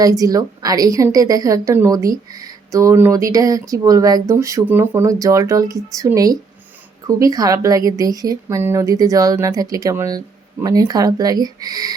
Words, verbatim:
লাগছিল। আর এইখানটায় দেখা একটা নদী, তো নদীটা কি বলবো একদম শুকনো, কোনো জল টল কিচ্ছু নেই, খুবই খারাপ লাগে দেখে, মানে নদীতে জল না থাকলে কেমন মানে খারাপ লাগে।